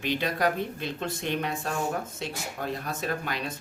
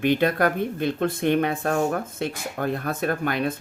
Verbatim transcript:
beta का भी बिल्कुल सेम ऐसा होगा सिक्स और यहाँ सिर्फ माइनस